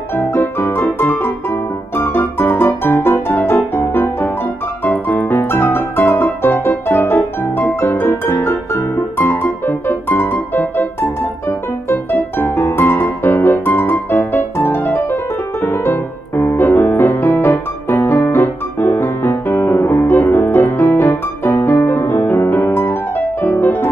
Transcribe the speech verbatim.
(no speech)